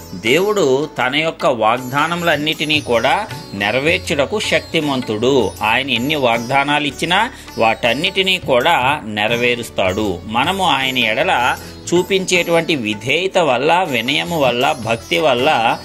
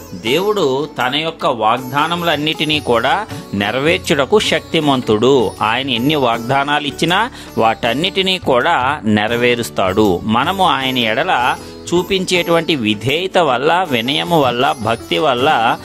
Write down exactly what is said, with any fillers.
దేవుడు తన యొక్క వాగ్దానములన్నిటినీ కూడా నెరవేర్చుటకు శక్తిమంతుడు. ఆయన ఎన్ని వాగ్దానాలు ఇచ్చినా వాటన్నిటినీ కూడా నెరవేరుస్తాడు. మనము ఆయన ఎడల చూపించేటువంటి విధేయత వల్ల, వినయము వల్ల, భక్తి వల్ల